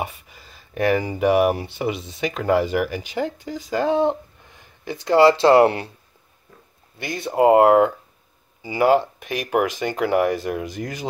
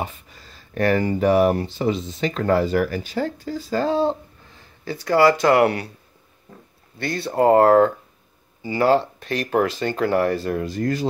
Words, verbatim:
off. And um, so does the synchronizer. And check this out. It's got, um, these are not paper synchronizers. Usually